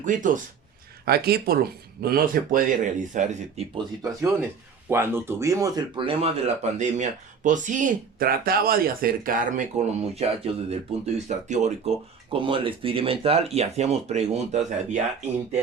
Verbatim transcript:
circuitos. Aquí por, no se puede realizar ese tipo de situaciones. Cuando tuvimos el problema de la pandemia, pues sí, trataba de acercarme con los muchachos desde el punto de vista teórico como el experimental y hacíamos preguntas, había interés.